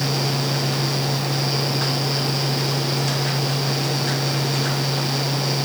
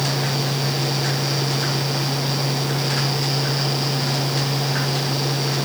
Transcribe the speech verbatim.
(no speech)